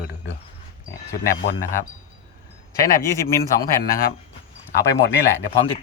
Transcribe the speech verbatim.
ดูดูชุดแหนบบนนะครับใช้แหนบยี่สิบมิลสองแผ่นนะครับเอาไปหมดนี่แหละเดี๋ยวพร้อมติด